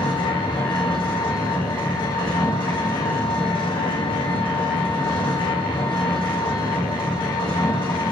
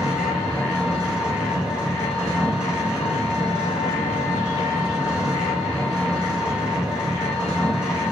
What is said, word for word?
(no speech)